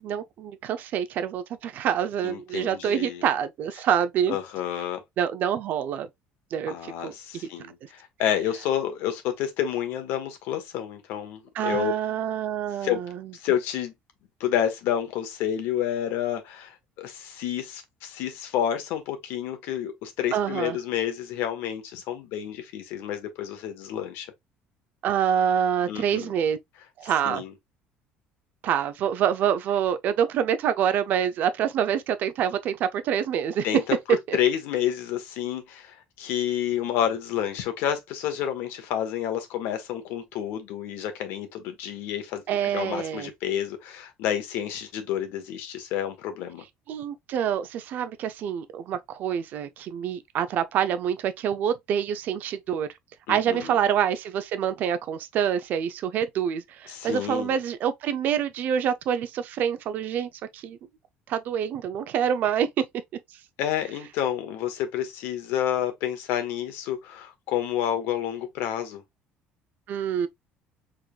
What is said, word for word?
Não, me cansei, quero voltar pra casa, já tô Entendi. irritada, sabe. Aham. Não não rola, né, eu Ah, fico sim. irritada. É, eu sou eu sou testemunha da musculação, então eu se eu Ah. se eu te pudesse dar um conselho era se es se esforça um pouquinho que os três Aham. primeiros meses realmente são bem difíceis, mas depois você deslancha. Ah, três Uhum. meses, tá. Sim. Tá, vou vou vou vou eu não prometo agora, mas a próxima vez que eu tentar, eu vou tentar por três meses. Tenta por três meses, assim, que uma hora deslancha. O que as pessoas geralmente fazem, elas começam com tudo e já querem ir todo dia e fazer pegar o máximo de É. peso, daí se enche de dor e desiste, isso é um problema. Então, você sabe que, assim, uma coisa que me atrapalha muito é que eu odeio sentir dor. Aí já me Uhum. falaram: "Ai, se você mantém a constância, isso reduz". Mas eu falo: Sim. "Mas é o primeiro dia eu já tô ali sofrendo", falo: "Gente, isso aqui tá doendo, não quero mais". É, então, você precisa pensar nisso como algo a longo prazo. Hum.